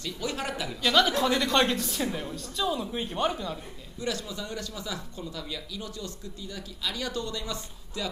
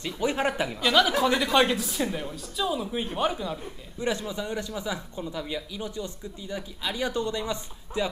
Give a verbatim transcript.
追い払ってあげます。いや、なんで金で解決してんだよ。市長の雰囲気悪くなるって。浦島さん、浦島さん、この度は命を救っていただきありがとうございます。では